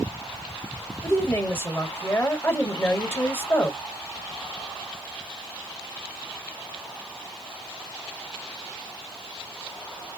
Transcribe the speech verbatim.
Good evening, Mister Lockyer. I didn't know you till you spoke.